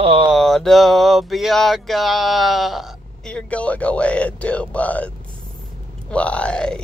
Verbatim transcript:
Oh no, Bianca, you're going away in two months. Why?